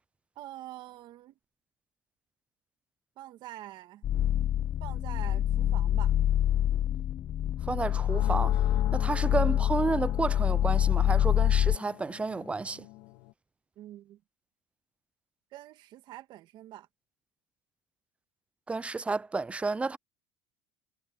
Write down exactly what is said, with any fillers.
嗯，放在放在厨房吧。放在厨房，那它是跟烹饪的过程有关系吗？还是说跟食材本身有关系？嗯，跟食材本身吧。跟食材本身，那它